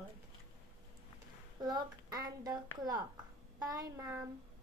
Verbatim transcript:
Look at the clock. Bye, Mom.